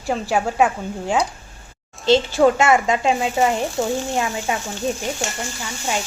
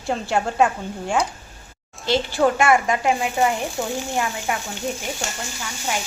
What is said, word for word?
चमचाभर टाकून घेऊयात। एक छोटा अर्धा टोमॅटो आहे, तोही मी यामध्ये टाकून घेते, तो पण छान फ्राय